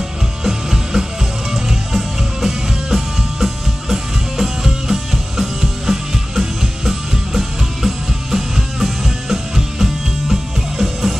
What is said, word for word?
(no speech)